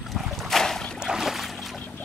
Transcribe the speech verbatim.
(no speech)